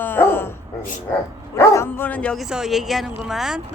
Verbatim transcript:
우리 남부는 여기서 얘기하는구만.